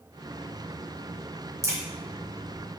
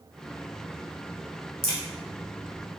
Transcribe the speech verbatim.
(no speech)